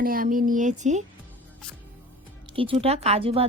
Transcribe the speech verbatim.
আমি নিয়েছি কিছুটা কাজু বাদাম